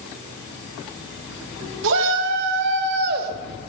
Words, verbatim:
(no speech)